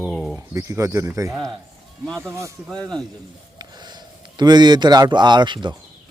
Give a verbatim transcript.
ও বিক্রি করার জন্য তাই? হ্যাঁ, মাথা মাছতে পারে না ওই জন্য। তুমি তাহলে আর আর একশো দাও।